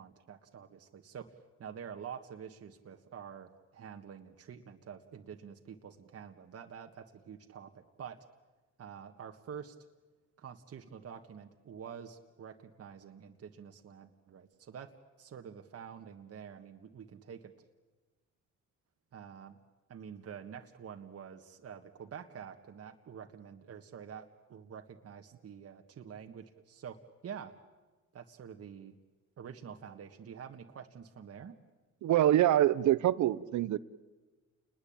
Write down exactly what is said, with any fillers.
context, obviously. So now there are lots of issues with our handling and treatment of Indigenous peoples in Canada. That, that, that's a huge topic. But uh, our first constitutional document was recognizing Indigenous land rights. So that's sort of the founding there. I mean, we, we can take it. Uh, I mean, the next one was uh, the Quebec Act, and that recommend, or sorry, that recognized the uh, two languages. So yeah, that's sort of the original foundation. Do you have any questions from there? Well, yeah, there are a couple of things that